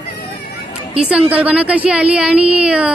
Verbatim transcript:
ही संकल्पना कशी आली आणि